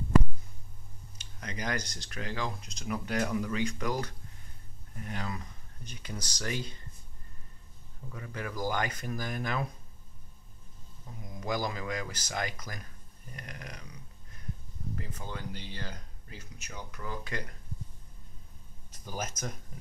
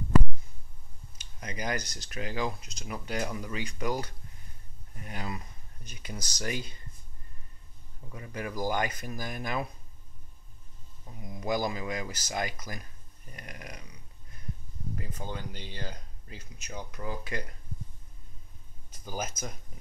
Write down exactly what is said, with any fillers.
Hi guys, this is Craigo. Just an update on the reef build. Um, as you can see, I've got a bit of life in there now. I'm well on my way with cycling. Um, I've been following the uh, Reef Mature Pro kit to the letter.